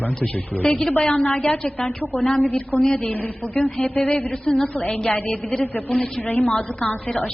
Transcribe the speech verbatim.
Ben teşekkür ederim. Sevgili bayanlar, gerçekten çok önemli bir konuya değindik bugün. H P V virüsünü nasıl engelleyebiliriz ve bunun için rahim ağzı kanseri